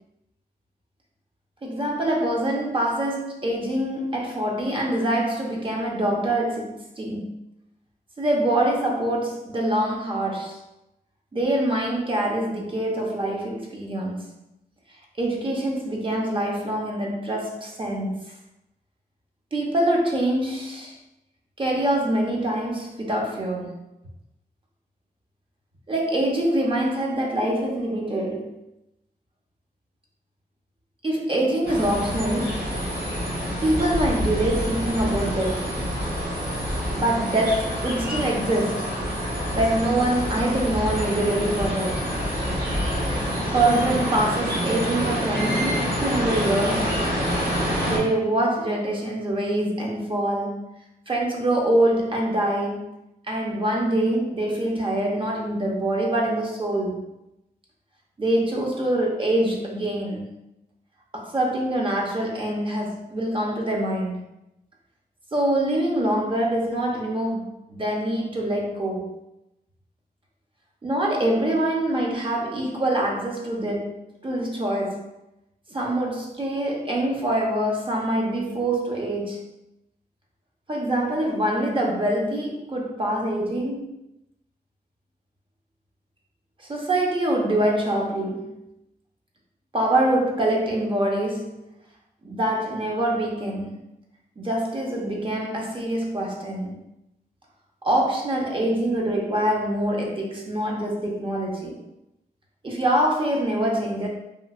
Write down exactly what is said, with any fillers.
For example, a person passes aging at forty and decides to become a doctor at sixty. So their body supports the long hours. Their mind carries decades of life experience. Education becomes lifelong in the trust sense. People who change careers many times without fear. Like aging reminds us that life is limited. If aging is optional, people might delay thinking about death. But death will still exist. But no one, I think no one will be ready for that. Person passes aging for twenty to one hundred years. They watch generations rise and fall. Friends grow old and die. And one day they feel tired not in the body but in the soul. They choose to age again. Accepting the natural end has will come to their mind. So living longer does not remove the need to let go. Not everyone might have equal access to the to this choice. Some would stay young forever, some might be forced to age. For example, if only the wealthy could pass aging, society would divide sharply. Power would collect in bodies that never weaken. Justice would become a serious question. Optional aging would require more ethics, not just technology. If your faith never changes,